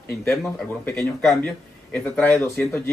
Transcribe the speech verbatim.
internos, algunos pequeños cambios. Este trae doscientos gigas